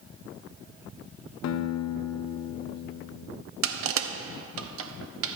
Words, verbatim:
(no speech)